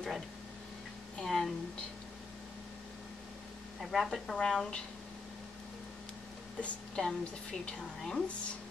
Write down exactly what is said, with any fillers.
thread, and I wrap it around the stems a few times.